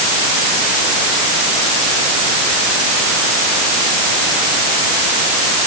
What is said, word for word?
(no speech)